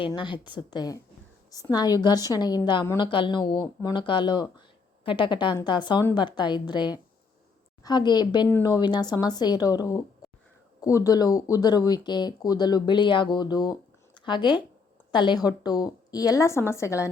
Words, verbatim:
ಯನ್ನು ಹೆಚ್ಚಿಸುತ್ತೆ. ಸ್ನಾಯು ಘರ್ಷಣೆಯಿಂದ ಮೊಣಕಾಲು ನೋವು, ಮೊಣಕಾಲು ಕಟಕಟ ಅಂತ ಸೌಂಡ್ ಬರ್ತಾ ಇದ್ದರೆ, ಹಾಗೆ ಬೆನ್ನು ನೋವಿನ ಸಮಸ್ಯೆ ಇರೋರು, ಕೂದಲು ಉದುರುವಿಕೆ, ಕೂದಲು ಬಿಳಿಯಾಗುವುದು, ಹಾಗೆ ತಲೆ ಹೊಟ್ಟು, ಈ ಎಲ್ಲ ಸಮಸ್ಯೆಗಳನ್ನು